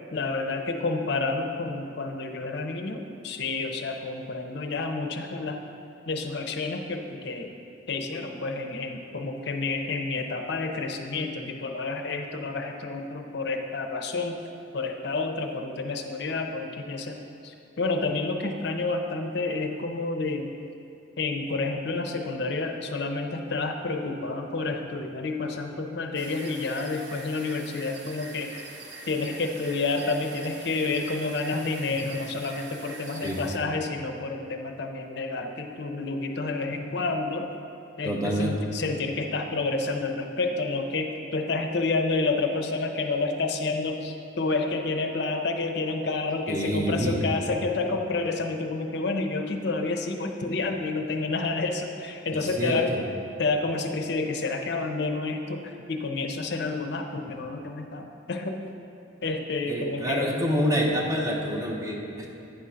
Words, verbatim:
La verdad que comparado con cuando yo era niño, sí, o sea, comprendo ya muchas de, las- de sus acciones que, que, que hicieron, pues, en, en- como que mi- en mi etapa de crecimiento, tipo, no hagas esto, no hagas esto otro, por esta razón, por esta otra, por un tema de seguridad, por X, Y, Z. Y bueno, también lo que extraño bastante es como de, en, por ejemplo, en la secundaria solamente estabas preocupado por estudiar y pasar tus materias y ya después en la universidad es como que tienes que estudiar, también tienes que ver cómo ganas dinero, no solamente por temas de Sí, pasaje, sino por el tema también de darte tus lujitos de vez en cuando, eh, de senti- totalmente. sentir que estás progresando al respecto, no que tú estás estudiando y la otra persona que no lo está haciendo, tú ves que tiene plata, que tiene un carro, que se compra su casa, que Sí, está como progresando, y tú como que bueno, y yo aquí todavía sigo estudiando y no tengo nada de eso. es Entonces te da, cierto. te da como esa crisis de que será que abandono esto y comienzo a hacer algo más, porque no es lo que me está. Este, Eh, como claro, es que como una etapa en la que uno empie-